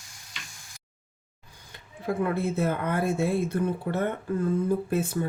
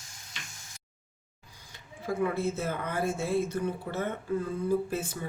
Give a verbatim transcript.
ಇವಾಗ ನೋಡಿ ಇದು ಆರಿದೆ, ಇದನ್ನು ಕೂಡ ನುಣ್ಣಗೆ ಪೇಸ್ಟ್ ಮಾಡಿ